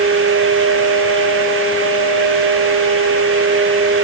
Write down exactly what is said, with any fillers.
(no speech)